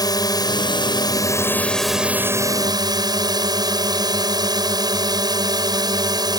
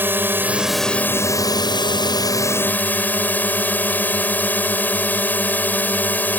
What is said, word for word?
(no speech)